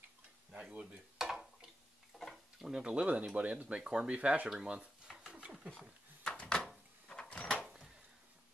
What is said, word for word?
Now you would be. Wouldn't have to live with anybody. I'd just make corned beef hash every month.